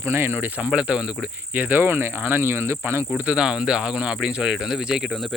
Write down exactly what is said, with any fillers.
அப்படின்னா என்னுடைய சம்பளத்தை வந்து கொடு, ஏதோ ஒன்று, ஆனால் நீ வந்து பணம் கொடுத்து தான் வந்து ஆகணும் அப்படின்னு சொல்லிட்டு வந்து விஜய் கிட்ட வந்து